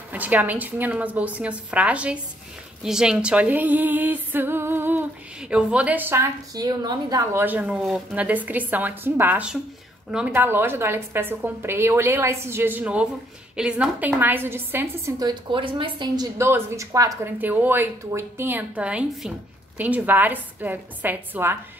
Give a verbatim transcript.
Antigamente vinha numas bolsinhas frágeis. E, gente, olha isso! Eu vou deixar aqui o nome da loja no, na descrição aqui embaixo. O nome da loja do AliExpress que eu comprei. Eu olhei lá esses dias de novo. Eles não tem mais o de cento e sessenta e oito cores, mas tem de doze, vinte e quatro, quarenta e oito, oitenta, enfim. Tem de vários é, sets lá.